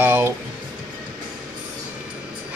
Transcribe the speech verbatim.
How